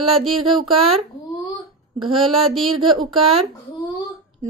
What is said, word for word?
ला दीर्घ उकार, घ ला दीर्घ उकार,